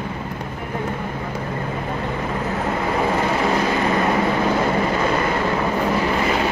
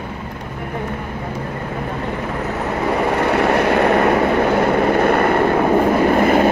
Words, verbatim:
(no speech)